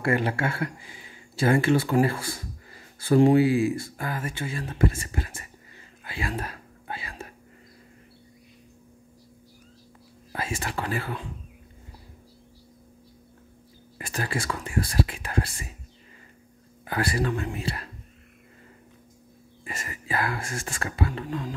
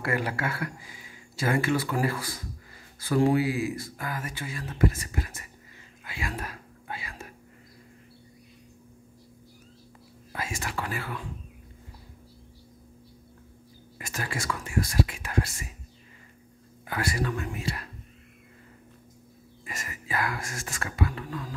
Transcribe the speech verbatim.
caer la caja. Ya ven que los conejos son muy... Ah, de hecho ahí anda, espérense, espérense. Ahí anda, ahí anda. Ahí está el conejo. Estoy aquí escondido cerquita, a ver si... A ver si no me mira. Ese ya se está escapando, no, no.